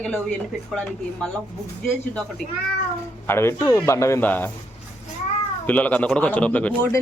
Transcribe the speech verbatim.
ఇవన్నీ పెట్టుకోవడానికి మళ్ళీ బుక్ చేసింది ఒకటి ఆడ పెట్టు బండ మీద పిల్లలకి అంతా కూడా కొంచెం లోపలికి పెట్టు.